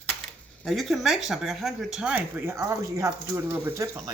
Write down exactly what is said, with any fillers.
Now you can make something a hundred times, but you obviously you have to do it a little bit differently.